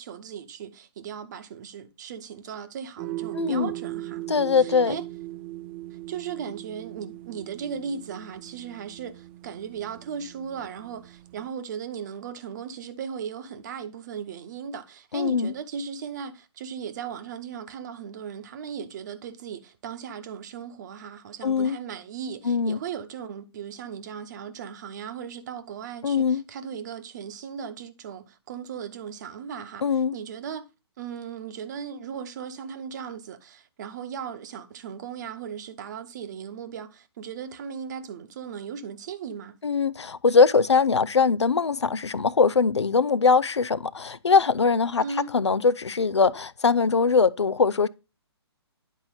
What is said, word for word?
求自己去一定要把什么事事情做到最好的这种标准哈。嗯、对对对。哎，就是感觉你你的这个例子哈，其实还是感觉比较特殊了。然后然后我觉得你能够成功，其实背后也有很大一部分原因的。哎，你觉得其实现在就是也在网上经常看到很多人，他们也觉得对自己当下这种生活哈，好像不太满意，嗯、也会有这种，比如像你这样想要转行呀，或者是到国外去开拓一个全新的这种工作的这种想法哈。嗯、你觉得，嗯，你觉得如果说像他们这样子，然后要想成功呀，或者是达到自己的一个目标，你觉得他们应该怎么做呢？有什么建议吗？嗯，我觉得首先你要知道你的梦想是什么，或者说你的一个目标是什么。因为很多人的话，他可嗯能就只是一个三分钟热度，或者说